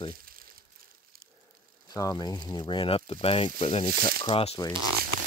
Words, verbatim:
actually saw me and he ran up the bank, but then he cut crossways.